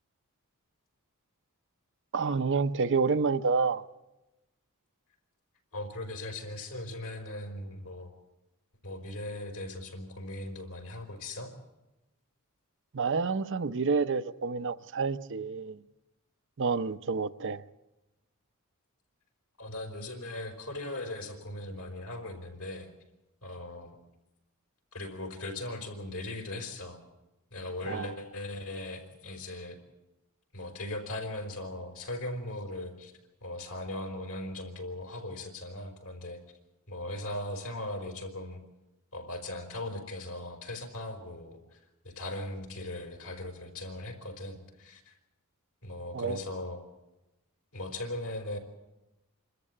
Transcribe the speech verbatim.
아, 안녕, 되게 오랜만이다. 어, 그렇게 잘 지냈어? 요즘에는 뭐, 뭐 미래에 대해서 좀 고민도 많이 하고 있어? 나야 항상 미래에 대해서 고민하고 살지. 넌 좀 어때? 어, 난 요즘에 커리어에 대해서 고민을 많이 하고 있는데, 어, 그리고 결정을 조금 내리기도 했어. 내가 원래 어, 이제 뭐 대기업 다니면서 설계업무를 뭐 사 년, 오 년 정도 하고 있었잖아. 그런데 뭐 회사 생활이 조금 어, 맞지 않다고 느껴서 퇴사하고 이제 다른 길을 가기로 결정을 했거든. 뭐 어, 그래서 뭐 최근에는